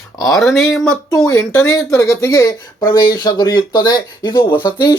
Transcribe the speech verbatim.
ಆರನೇ ಮತ್ತು ಎಂಟನೇ ತರಗತಿಗೆ ಪ್ರವೇಶ ದೊರೆಯುತ್ತದೆ. ಇದು ವಸತಿ